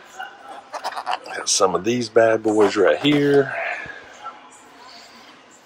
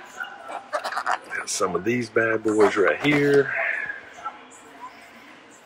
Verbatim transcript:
Got some of these bad boys right here.